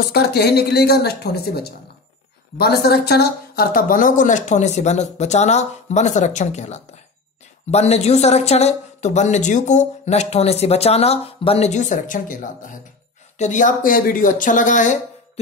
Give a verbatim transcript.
उसका अर्थ यही निकलेगा नष्ट होने से बचाना। वन संरक्षण अर्थात वनों को नष्ट होने से बचाना वन संरक्षण कहलाता है। वन्य जीव संरक्षण तो वन्य जीव को नष्ट होने से बचाना वन्य जीव संरक्षण कहलाता है। तो यदि आपको यह वीडियो अच्छा लगा है